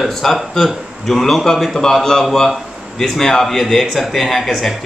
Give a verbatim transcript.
सख्त जुमलों का भी तबादला हुआ, जिसमें आप ये देख सकते हैं कि